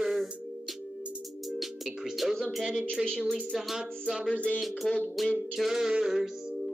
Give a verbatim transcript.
Increased ozone penetration leads to hot summers and cold winters.